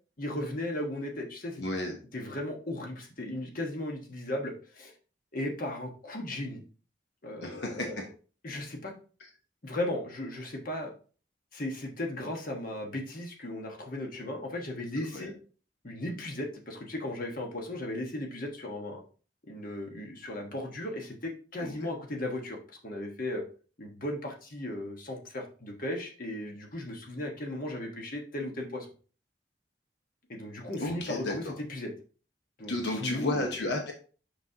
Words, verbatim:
il revenait là où on était. Tu sais, c'était Ouais. c'était vraiment horrible, c'était ini quasiment inutilisable et par un coup de génie, heu, je sais pas vraiment, je je sais pas, c'est c'est peut-être grâce à ma bêtise qu'on a retrouvé notre chemin. En fait, j'avais laissé Ouais. une épuisette parce que tu sais, quand j'avais fait un poisson, j'avais laissé l'épuisette sur un une, heu, u sur la bordure et c'était quasiment à Ouais. côté de la voiture parce qu'on avait fait, heu, une bonne partie, heu, sans faire de pêche et du coup, je me souvenais à quel moment j'avais pêché tel ou tel poisson. Et donc du coup, on finit par OK, retrouver cette d'accord. épuisette. Donc De donc tu vois, tu as